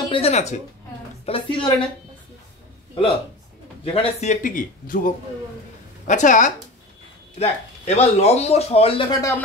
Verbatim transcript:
present আছে তাহলে C ধরে নে হলো যেখানে সি একটি কি ধ্রুবক আচ্ছা দেখ এবার লম্ব সরলরেখাটা